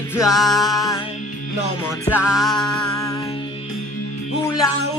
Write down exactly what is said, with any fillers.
time, no more time. Ooh, la,